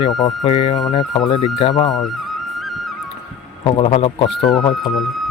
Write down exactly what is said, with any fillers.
অকলশৰীয়া মানে খাবলৈ দিগদাৰ পাওঁ আৰু অকলে অলপ কষ্টও হয় খাবলৈ।